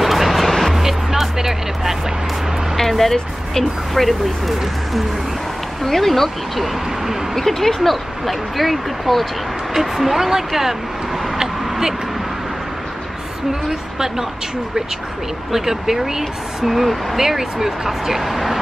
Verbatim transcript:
but it's not bitter in a bad way. And that is incredibly smooth. Mm. And really milky too. Mm. You can taste milk, like very good quality. It's more like a, a thick, smooth but not too rich cream. Like a very smooth, very smooth custard.